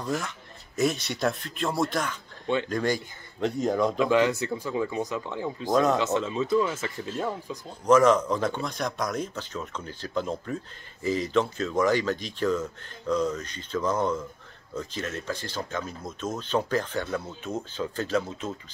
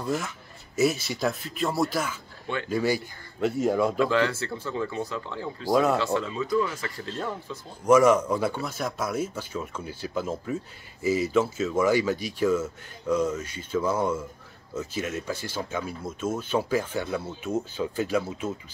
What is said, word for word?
Et c'est un futur motard. Ouais. Les mecs. Vas-y, alors donc... Ah bah, c'est comme ça qu'on a commencé à parler en plus. Voilà. Grâce à la moto, hein, ça crée des liens de toute façon. Voilà, on a commencé à parler parce qu'on ne se connaissait pas non plus. Et donc, euh, voilà, il m'a dit que euh, justement, euh, euh, qu'il allait passer son permis de moto, son père faire de la moto, fait de la moto, tout ça.